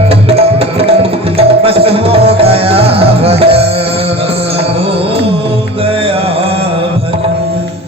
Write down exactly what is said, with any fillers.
बस हो गया भजन, बस हो गया भजन।